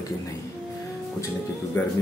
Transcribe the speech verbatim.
कि नहीं, कुछ नहीं, क्योंकि गर्मी